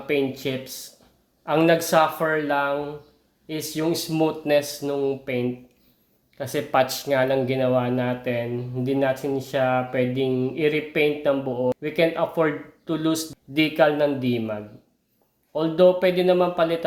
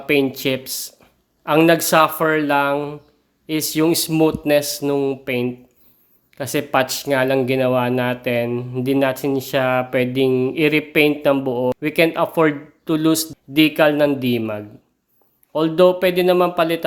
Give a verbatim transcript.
paint chips. Ang nagsuffer lang is yung smoothness nung paint. Kasi patch nga lang ginawa natin. Hindi natin siya pwedeng i-repaint ng buo. We can't afford to lose decal ng D-Mag. Although pwede naman palitan